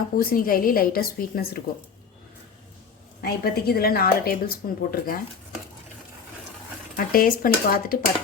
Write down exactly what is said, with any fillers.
பூசணிக்காயிலே லைட்டாக ஸ்வீட்னஸ் இருக்கும். நான் இப்போதைக்கு இதில் நாலு டேபிள் ஸ்பூன் போட்டிருக்கேன். நான் டேஸ்ட் பண்ணி பார்த்துட்டு பத்து